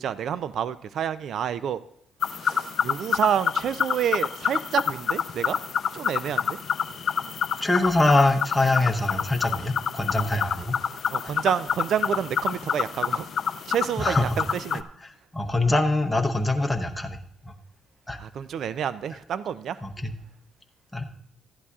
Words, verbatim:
자, 내가 한번 봐볼게. 사양이 아 이거 요구사항 최소의 살짝 위인데? 내가? 좀 애매한데? 최소 사, 사양에서 살짝 위야? 권장 사양 아니고? 어 권장, 권장보단 내 컴퓨터가 약하고 최소보다 약간 세시네. 어 권장, 나도 권장보단 약하네. 어. 아 그럼 좀 애매한데? 딴 거 없냐? 오케이.